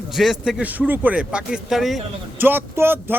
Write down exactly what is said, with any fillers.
dress থেকে শুরু করে পাকিস্তানি যত